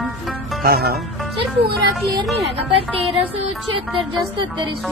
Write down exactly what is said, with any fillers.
ਹਾਂ ਹਾਂ ਸਰ ਪੂਰਾ ਕਲੀਅਰ ਨਹੀਂ ਹੈਗਾ ਪਰ ਤੇਰਾਂ ਸੌ ਛਿਅੱਤਰ ਜਾਂ ਸਤੱਤਰ ਈਸਵੀ